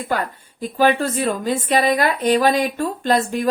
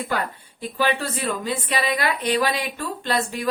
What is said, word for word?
equal to zero means क्या रहेगा ए one ए two plus B one